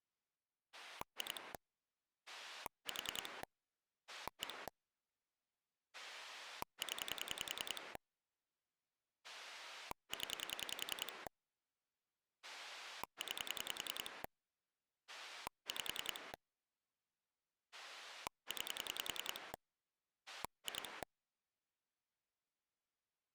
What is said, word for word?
(no speech)